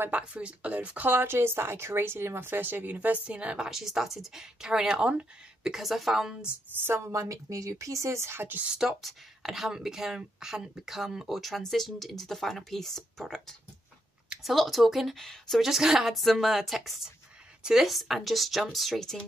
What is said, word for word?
went back through a load of collages that I created in my first year of university, and I've actually started carrying it on because I found some of my mixed media pieces had just stopped and hadn't become hadn't become or transitioned into the final piece product. So a lot of talking, so we're just going to add some uh, text to this and just jump straight in.